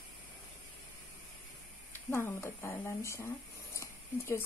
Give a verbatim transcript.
Nağımı da dəriləmişəm. İndi göz